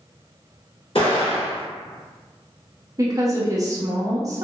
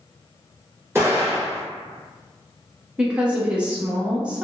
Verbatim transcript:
Because of his small size?